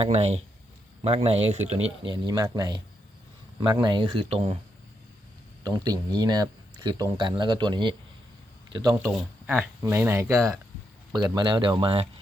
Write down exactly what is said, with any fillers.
มาร์กในมาร์กในก็คือตัวนี้เนี่ยนี้มาร์กในมาร์กในก็คือตรงตรงติ่งนี้นะครับคือตรงกันแล้วก็ตัวนี้จะต้องตรงอ่ะไหนๆก็เปิดมาแล้วเดี๋ยวมา